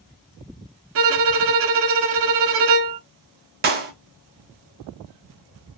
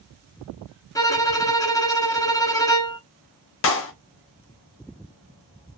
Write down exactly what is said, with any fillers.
(no speech)